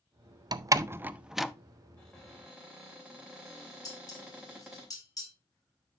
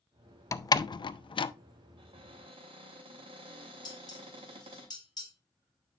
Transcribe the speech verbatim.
(no speech)